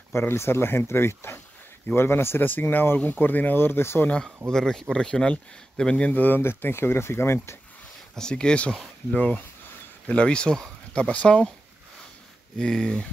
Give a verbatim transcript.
para realizar las entrevistas. Igual van a ser asignados algún coordinador de zona o, de reg o regional, dependiendo de dónde estén geográficamente. Así que eso, lo, el aviso está pasado. Eh,